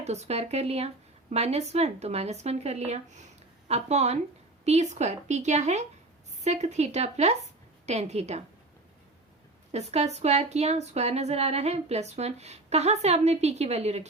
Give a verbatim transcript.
तो स्क्वायर कर लिया, माइनस वन तो माइनस वन कर लिया, अपॉन पी स्क्वायर, पी क्या है sec theta plus tan theta, इसका स्क्वायर किया, स्क्वायर नजर आ रहा है, प्लस वन। कहां से आपने पी की वैल्यू रखी,